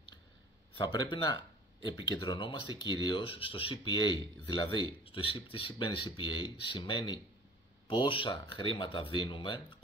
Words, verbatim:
Θα πρέπει να επικεντρωνόμαστε κυρίως στο σι πι έι, δηλαδή στο τι σημαίνει σι πι έι, σημαίνει πόσα χρήματα δίνουμε